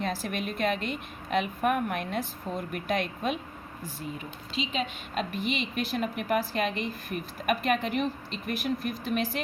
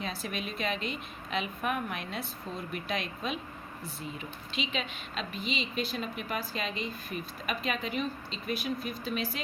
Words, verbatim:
यहाँ से वैल्यू क्या आ गई, alpha minus four beta equal zero. ठीक है, अब ये इक्वेशन अपने पास क्या आ गई, फिफ्थ। अब क्या कर रही हूँ, इक्वेशन फिफ्थ में से